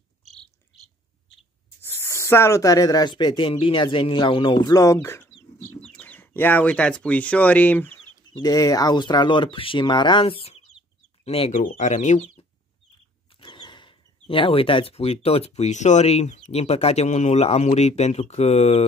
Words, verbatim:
Salutare, dragi prieteni, bine ați venit la un nou vlog. Ia uitați puișorii de australorp și marans, negru arămiu. Ia uitați pui, toți puișorii. Din păcate unul a murit pentru că